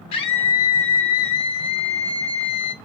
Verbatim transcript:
(no speech)